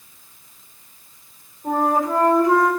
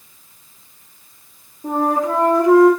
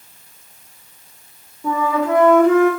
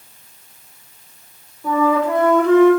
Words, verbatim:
(no speech)